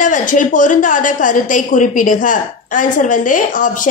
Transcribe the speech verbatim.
கீழ்கண்டவற்றில் பொருந்தாத கருத்தை குறிப்பிடுக. ஆன்சர் வந்து ஆப்ஷன்